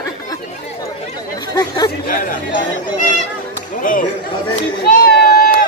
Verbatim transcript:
Go.